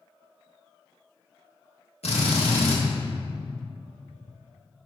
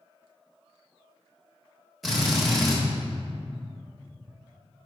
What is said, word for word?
(no speech)